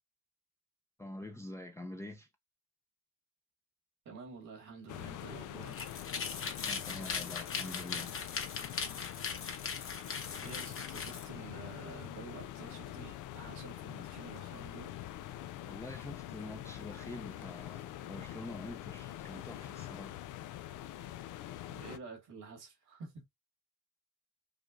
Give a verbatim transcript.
السلام عليكم، ازيك عامل ايه؟ تمام والله الحمد لله، انت ايه الاخبار؟ انا تمام والله الحمد لله. ايه يا اسطى، شفت ال- دوري الابطال؟ شفت اللي حصل في الماتشين الاخرين دول؟ والله شفت الماتش الاخير بتاع برشلونة وانتر، كان تحفة الصراحة. ايه رايك في اللي حصل؟